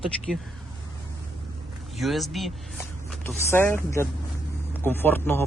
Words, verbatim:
точки, ю ес бі, то все для комфортного